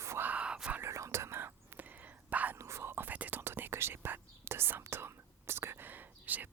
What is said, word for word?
fois, enfin le lendemain, bah à nouveau, en fait, étant donné que j'ai pas de symptômes, parce que j'ai